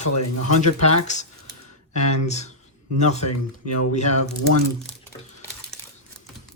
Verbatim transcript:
filling one hundred packs and nothing. You know, we have one